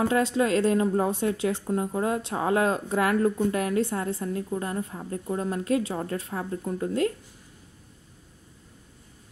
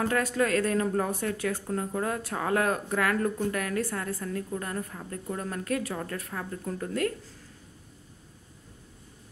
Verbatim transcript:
కాంట్రాస్ట్లో ఏదైనా blouse set చేసుకున్నా కూడా చాలా గ్రాండ్ లుక్ ఉంటాయండి శారీస్ అన్నీ కూడాను. ఫ్యాబ్రిక్ కూడా మనకి జార్జెట్ ఫ్యాబ్రిక్ ఉంటుంది.